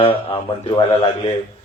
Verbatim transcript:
मंत्री व्हायला लागले,